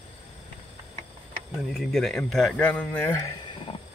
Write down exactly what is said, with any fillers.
Then you can get an impact gun in there.